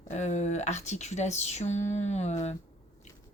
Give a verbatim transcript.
euh, articulation, euh,